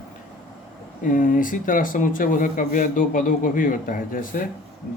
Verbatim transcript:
इसी तरह समुच्चय बोधक अव्यय दो पदों को भी होता है, जैसे